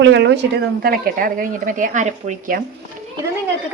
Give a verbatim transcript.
പുളിവെള്ളം ഒഴിച്ചിട്ട് ഇതൊന്ന് തിളക്കട്ടെ. അത് കഴിഞ്ഞിട്ട് മറ്റേ അരപ്പൊഴിക്കാം. ഇത് നിങ്ങൾക്ക്